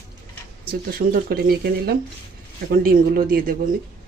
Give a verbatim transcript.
তো সুন্দর করে মেখে নিলাম। এখন ডিমগুলো দিয়ে দেবো আমি।